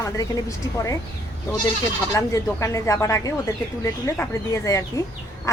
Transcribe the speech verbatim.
আমাদের এখানে বৃষ্টি পড়ে, তো ওদেরকে ভাবলাম যে দোকানে যাবার আগে ওদেরকে তুলে তুলে তারপরে দিয়ে যায় আর কি।